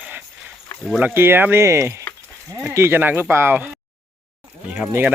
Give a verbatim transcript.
ดูลักกี้นะครับนี่ลักกี้จะหนักหรือเปล่านี่ครับนี่ก็